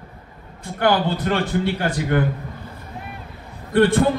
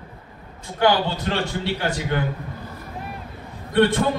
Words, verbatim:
국가가 뭐 들어줍니까 지금? 그리고 총